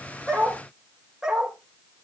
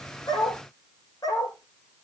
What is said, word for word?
(no speech)